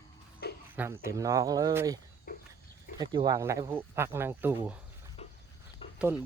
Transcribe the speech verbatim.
น้ำเต็มน้องเลยเล็กอยู่วางไหนผู้พักนางตู่ต้น